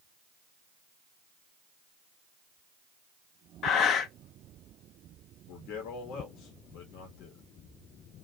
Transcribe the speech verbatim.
Forget all else, but not this.